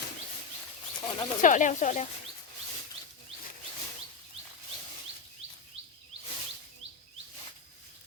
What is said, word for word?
เฉาะแล้วเฉาะแล้ว